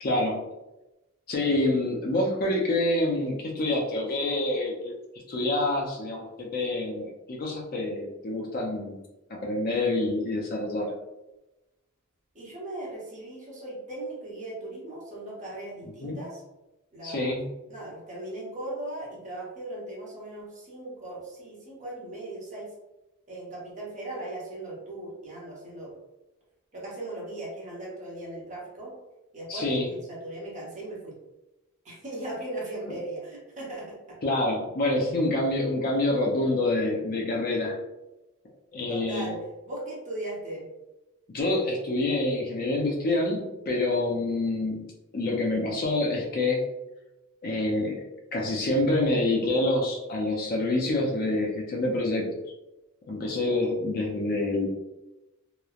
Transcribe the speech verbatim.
Claro. Sí, mm, vos, Cori, ¿qué, qué estudiaste o qué, qué- qué estudiás? Digamos, ¿qué te, qué cosas te, te gustan aprender y, y desarrollar? Y yo me recibí, yo soy técnico y guía de turismo, son dos carreras Ujú. distintas. Las, Sí, nada, las terminé en Córdoba y trabajé durante más o menos cinco, sí, cinco años y medio, seis, en Capital Federal, ahí haciendo tours, guiando, haciendo lo que hacemos los guías, que es andar todo el día en el tráfico. Y después me sí, saturé, me cansé y me fui. Y abrí una fiambrería. claro. Bueno, es un cambio, un cambio rotundo de, de carrera. Eh, Total. ¿Vos qué estudiaste? yo estudié ingeniería industrial, pero mm, lo que me pasó es que eh, casi siempre me dediqué a los, a los servicios de gestión de proyectos. Empecé desde